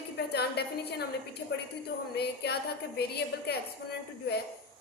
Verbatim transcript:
की पहचान डेफिनेशन हमने पीछे पढ़ी थी, तो हमने क्या था कि वेरिएबल का एक्सपोनेंट जो है